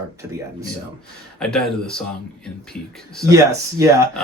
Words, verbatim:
to the end. Yeah. So I died to the song in peak. So. Yes, yeah.